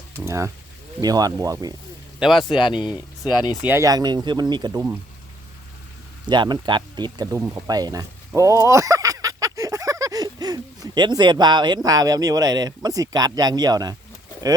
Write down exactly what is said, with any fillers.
นะมีหอดบวกนี่แต่ว่าเสือนี่เสือนี่เสียอย่างหนึ่งคือมันมีกระดุมอย่ามันกัดติดกระดุมเข้าไปนะโอ้เห็นเศษผ้าเห็นผ้าแบบนี้ว่าไรเลยมันสิกัดอย่างเดียวนะ